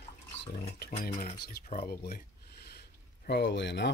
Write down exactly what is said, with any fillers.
So twenty minutes is probably probably enough.